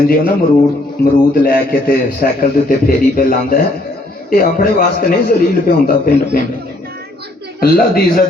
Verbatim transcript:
जी ना मरूद मरूद लैके ते सैकल के उत्ते फेरी पे लांदा है, ये अपने वास्ते नहीं जलील पे होंदा पिंड पिंड। अल्लाह दी इज्जत